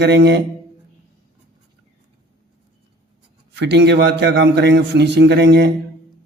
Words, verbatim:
करेंगे। फिटिंग के बाद क्या काम करेंगे, फिनिशिंग करेंगे।